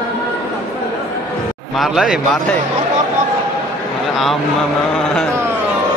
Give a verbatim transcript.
मारलाय मारलाय आम